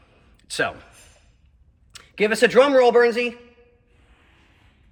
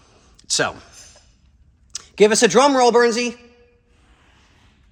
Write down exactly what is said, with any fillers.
So, give us a drum roll, Bernsey.